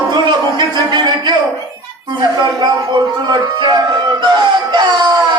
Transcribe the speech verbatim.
তোরা বুকে চেপে রেখেও তুমি তার নাম বলছো না কেন?